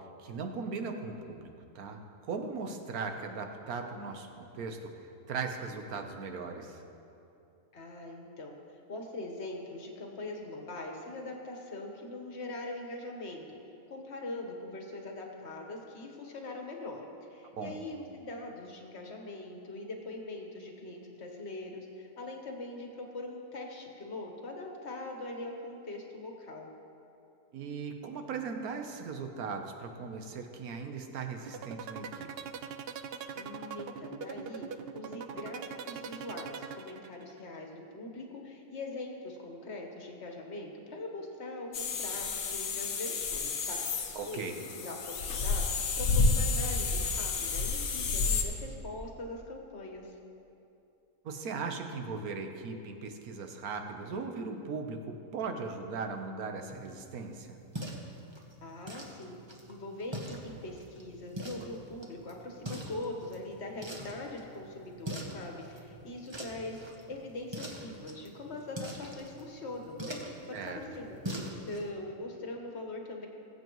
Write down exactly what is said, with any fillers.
que não combina com o público, tá? Como mostrar que adaptar para o nosso contexto traz resultados melhores? Ah, então, mostre exemplos de campanhas globais sem adaptação que não geraram engajamento, comparando com versões adaptadas que funcionaram melhor. Tá E bom. aí, use dados de engajamento e depoimentos de clientes brasileiros, além também de propor um teste piloto adaptado ali ao contexto local. E como apresentar esses resultados para convencer quem ainda está resistente na equipe? Hum, então, aí, use gráficos visuais, comentários reais do público e exemplos concretos de engajamento para mostrar o contraste entre as versões, tá? Ok. E se aprofundar, propõe uma análise rápida e cite ali as respostas às campanhas. Você acha que envolver a equipe em pesquisas rápidas ou ouvir o público pode ajudar a mudar essa resistência? Ah, sim. Envolver a equipe em pesquisas e ouvir o público aproxima todos ali da realidade do consumidor, sabe? E isso traz evidências vivas de como as adaptações funcionam, fortalecendo a conexão e mostrando o valor também